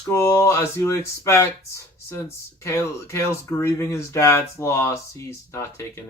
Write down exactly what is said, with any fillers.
school, as you would expect, since Kale, Kale's grieving his dad's loss, he's not taking